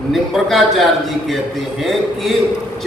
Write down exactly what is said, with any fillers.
निम्बरकाचार्य जी कहते हैं कि